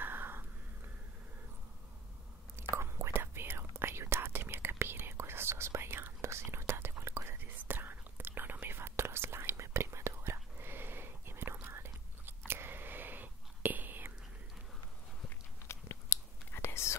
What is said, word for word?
Comunque davvero aiutatemi a capire cosa sto sbagliando, se notate qualcosa di strano. Non ho mai fatto lo slime prima d'ora e meno male. E adesso